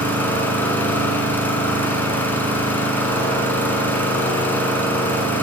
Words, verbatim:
(no speech)